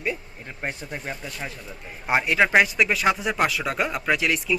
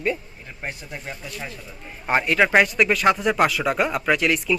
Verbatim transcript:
এটার প্রাইসটা থাকবে আপনার সাড়ে সাত হাজার টাকা আর এটার প্রাইসটা থাকবে সাত হাজার পাঁচশো টাকা। আপনারা চাইলে স্ক্রিন